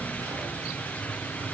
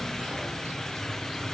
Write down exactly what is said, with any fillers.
(no speech)